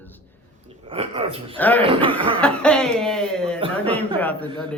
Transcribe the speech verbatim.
Hey, hey, no name dropping, no name.